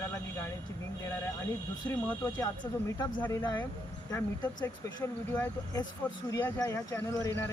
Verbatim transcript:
त्याला मी गाण्याची लिंक देणार आहे। आणि दुसरी महत्त्वाची आजचा जो मीटअप झालेला आहे त्या मीटअपचा एक स्पेशल व्हिडिओ आहे तो एस फॉर सूर्या ज्या ह्या चॅनलवर येणार आहे।